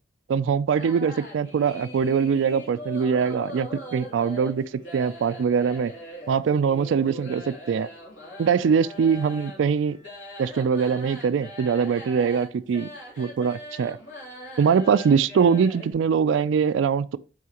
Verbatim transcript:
तो हम home party भी कर सकते हैं, थोड़ा अफोर्डेबल भी हो जाएगा, पर्सनल भी हो जाएगा, या फिर कहीं आउटडोर देख सकते हैं पार्क वगैरह में, वहाँ पे हम नॉर्मल सेलिब्रेशन कर सकते हैं। बट आई सजेस्ट कि हम कहीं रेस्टोरेंट वगैरह में ही करें तो ज़्यादा बेटर रहेगा, क्योंकि वो थोड़ा अच्छा है। तुम्हारे पास लिस्ट तो होगी कि कितने लोग आएंगे अराउंड, तो